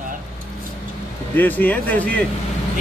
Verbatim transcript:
देसी है देसी है।